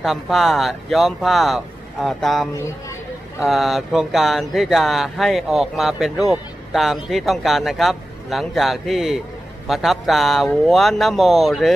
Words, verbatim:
ทำผ้าย้อมผ้าตามโครงการที่จะให้ออกมาเป็นรูปตามที่ต้องการนะครับหลังจากที่ประทับตราหัวนะโมหรือ